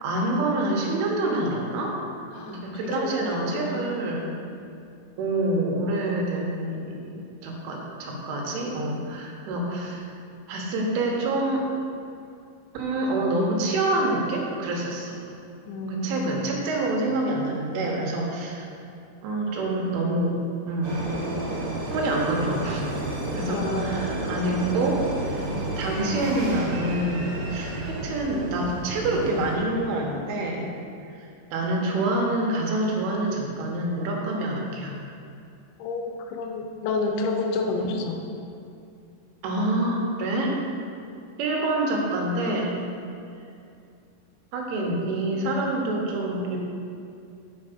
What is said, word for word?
안 거는 한 십 년 전에 알았나? 아 그 당시에 난 책을 어 오래된 작가 작가지. 어 그래서 봤을 때 좀 음 어 너무 치열한 느낌? 그랬었어. 그 음. 책은 책 제목은 생각이 안 나는데 그래서 아 좀 너무 음 손이 안 가더라고. 그래서 어. 안 읽고 당시에는 나는 하여튼 나도 책을 그렇게 많이 읽는 건 아닌데 나는 좋아하는 가장 좋아하는 작가는 무라카미 하루키야. 어 그럼 나는 들어본 적은 없어. 아 그래? 일본 작가인데 하긴 이 사람도 좀 유